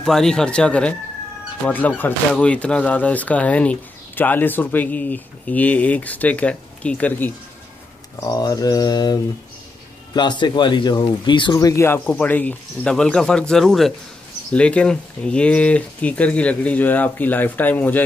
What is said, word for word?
भारी खर्चा करें, मतलब खर्चा कोई इतना ज़्यादा इसका है नहीं। चालीस रुपए की ये एक स्टिक है कीकर की, और प्लास्टिक वाली जो है वो बीस रुपए की आपको पड़ेगी। डबल का फ़र्क ज़रूर है, लेकिन ये कीकर की लकड़ी जो है आपकी लाइफ टाइम हो जाएगी।